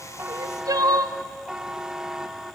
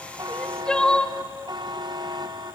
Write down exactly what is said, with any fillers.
(no speech)